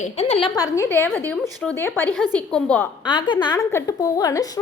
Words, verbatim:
എന്നെല്ലാം പറഞ്ഞ് രേവതിയും ശ്രുതിയെ പരിഹസിക്കുമ്പോൾ ആകെ നാണം കെട്ടു പോവുകയാണ്.